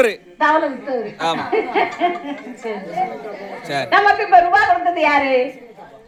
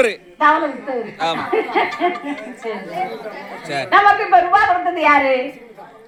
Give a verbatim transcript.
ஆமா சரி நமக்கு இப்ப ரூபாய் கொடுத்தது யாரு?